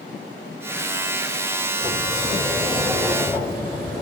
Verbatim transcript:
(no speech)